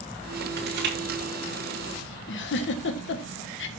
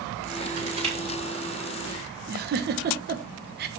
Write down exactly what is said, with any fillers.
(no speech)